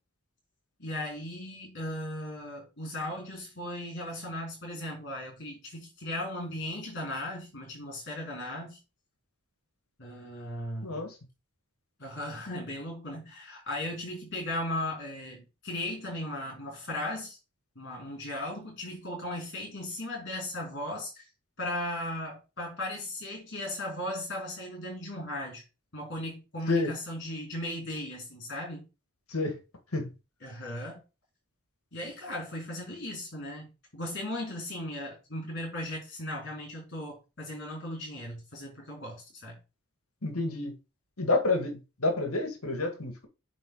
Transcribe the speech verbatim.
E aí, ãh, os áudios foi relacionados, por exemplo, a, eu cri- tive que criar um ambiente da nave, uma atmosfera da nave. Nossa. Aham, é bem louco, né? Aí eu tive que pegar uma. É, criei também uma, uma frase, uma- um diálogo, tive que colocar um efeito em cima dessa voz para parecer que essa voz estava saindo dentro de um rádio. Uma comuni- Sei, comunicação de, de Mayday, assim, sabe? sei. Aham. E aí, cara, foi fazendo isso, né? Gostei muito, assim, eh, no primeiro projeto, assim, não, realmente eu tô fazendo não pelo dinheiro, tô fazendo porque eu gosto, sabe? Entendi. E dá para ver, dá para ver esse projeto como ficou?